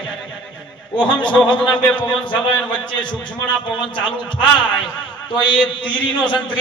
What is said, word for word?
ohm સોહમના બે પવન ચાલે વચ્ચે સૂક્ષ્મના પવન ચાલુ થાય તો એ તીરીનો સંતરી